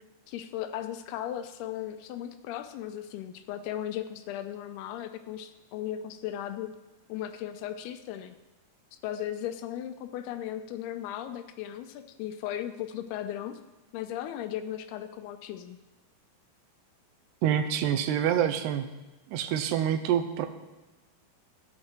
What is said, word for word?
que, tipo, as escalas são, são muito próximas, assim, tipo, até onde é considerado normal e até onde é considerado uma criança autista, né? Tipo, às vezes é só um comportamento normal da criança que foge um pouco do padrão, mas ela não é diagnosticada como autismo. Sim, sim, isso é verdade também. As coisas são muito